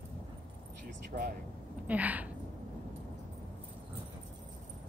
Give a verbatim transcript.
She's trying. Yeah.